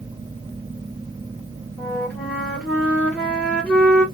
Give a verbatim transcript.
(no speech)